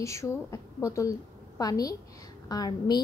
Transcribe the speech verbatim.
tissue, এক বোতল পানি আর মেইন